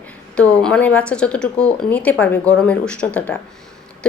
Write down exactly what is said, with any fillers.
তো মানে বাচ্চা যতটুকু নিতে পারবে গরমের উষ্ণতাটা, তো